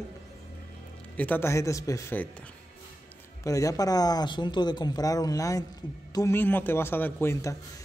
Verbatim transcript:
esta tarjeta es perfecta. Pero ya para asuntos de comprar online, tú mismo te vas a dar cuenta